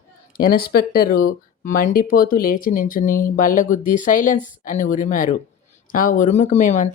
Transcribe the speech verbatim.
Inspector మండిపోతూ లేచి నించుని బల్లగుద్ది silence అని ఉరిమారు. ఆ ఉరుముకు మేమంతా